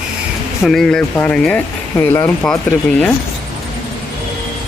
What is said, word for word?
நீங்களே பாருங்கள், எல்லோரும் பார்த்துருப்பீங்க.